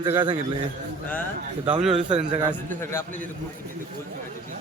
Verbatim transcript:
काय सांगितलंय धावणीवर दिसत त्यांचं काय सगळे आपले